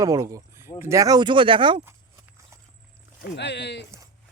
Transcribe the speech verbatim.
বড় গো, দেখাও উঁচু করে দেখাও।